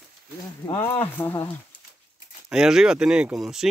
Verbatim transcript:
Ah. Ahí arriba tiene como cinco.